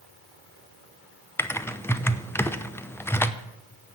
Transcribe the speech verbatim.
(no speech)